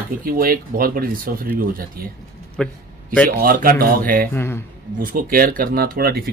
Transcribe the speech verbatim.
क्योंकि वो एक बहुत बड़ी रिस्पॉन्सिबिलिटी हो जाती है। किसी और का डॉग है, उसको केयर करना थोड़ा डिफिकल्ट